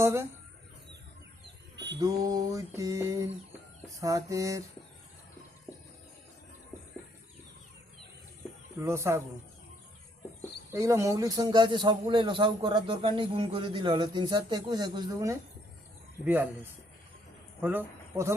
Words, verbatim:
হবে দুই তিন সাতের লসাগু। এইগুলো মৌলিক সংখ্যা আছে, সবগুলোই লসাগু করার দরকার নেই, গুণ করে দিলে হলো। তিন সাত একুশ, একুশ দুগুণে বিয়াল্লিশ হলো। প্রথম